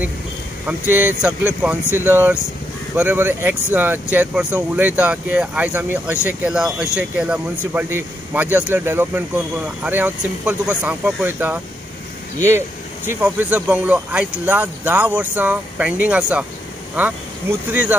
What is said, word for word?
आमचे सगळे कॉन्सिलर्स बरे बरे एक्स चेअरपर्सन उलयता की आयज आमी अशें केला अशें केला म्युनिसिपालिटी म्हाजे असले डेव्हलपमेंट करून करून अरे हांव सिंपल तुका सांगपाक पळयता हे चीफ ऑफिसर बंगलो आयज लास्ट धा वर्सां पेंडींग आसा आं मुत्री